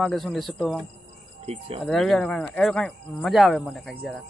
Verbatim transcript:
વાગે સુધી સૂતો હોઉં ઠીક છે એટલે રવિવારે કાંઈ એવું કાંઈ મજા આવે મને કાંઈક જરાક